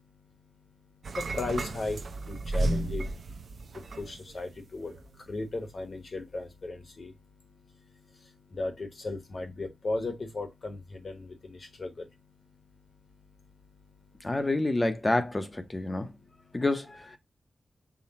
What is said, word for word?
The price hike to challenge it to push society toward greater financial transparency that itself might be a positive outcome hidden within a struggle. I really like that perspective, you know, because